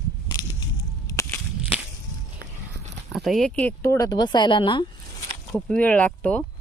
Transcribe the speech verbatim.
आता एक एक तोडत बसायला ना खूप वेळ लागतो,